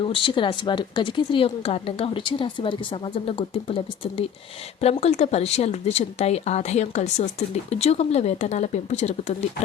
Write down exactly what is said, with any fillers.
వృశ్చిక రాశి వారు గజకేసరి యోగం కారణంగా వృశ్చిక రాశి వారికి సమాజంలో గుర్తింపు లభిస్తుంది. ప్రముఖులతో పరిచయాలు వృద్ధి చెందుతాయి. ఆదాయం కలిసి వస్తుంది. ఉద్యోగంలో వేతనాల పెంపు జరుగుతుంది.